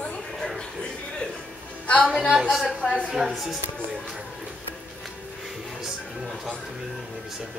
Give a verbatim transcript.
Um, in other classrooms. Irresistibly attractive. You, just, you want to talk to me, maybe something.